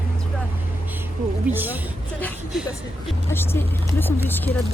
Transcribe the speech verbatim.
Tu vas... Oh, oui. C'est là qui est passé. Acheter le sandwich qui est là-dedans.